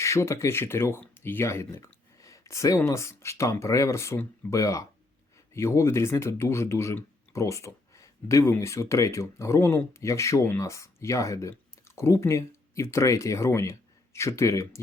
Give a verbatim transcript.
Що таке чотирьохягідник? Це у нас штамп реверсу Б А. Його відрізнити дуже-дуже просто. Дивимось у третю грону. Якщо у нас ягоди крупні і в третій гроні чотири